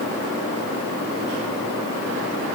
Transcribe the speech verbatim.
(no speech)